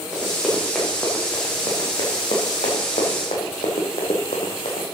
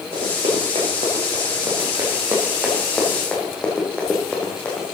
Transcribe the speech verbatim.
(no speech)